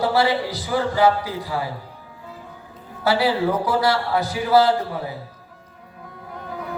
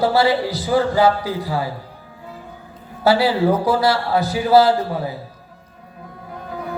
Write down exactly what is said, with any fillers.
તમારે ઈશ્વર પ્રાપ્તિ થાય અને લોકોના આશીર્વાદ મળે।